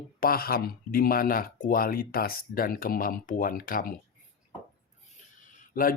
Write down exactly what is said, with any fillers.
paham di mana kualitas dan kemampuan kamu.